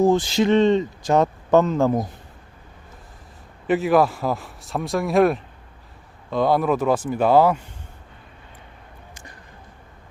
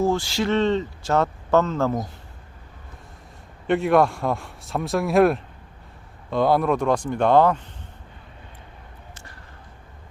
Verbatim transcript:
실잣밤나무, 여기가 삼성헬 안으로 들어왔습니다.